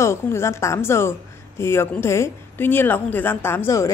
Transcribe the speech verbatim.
Khung thời gian tám giờ thì cũng thế. Tuy nhiên là khung thời gian tám giờ ở đây